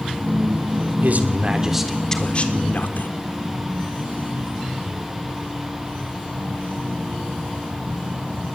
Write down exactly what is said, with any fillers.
His Majesty touched nothing.